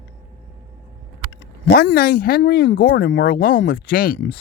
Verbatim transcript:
One night, Henry and Gordon were alone with James.